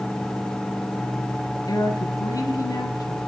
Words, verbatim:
There are concluding reactions.